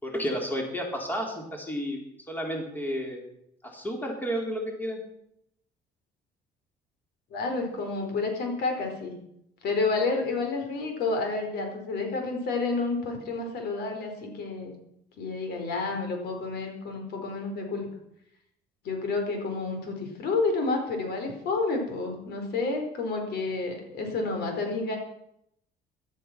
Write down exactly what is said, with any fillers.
porque las sopaipillas pasadas son casi solamente azúcar, creo que es lo que tienen. Claro, es como pura chancaca, sí. Pero igual es, igual es rico. A ver, ya, entonces deja pensar en un postre más saludable, así que, que yo diga, ya, me lo puedo comer con un poco menos de culpa. Yo creo que como un tutti frutti nomás, pero igual es fome, pues. No sé, como que eso no mata mis ganas.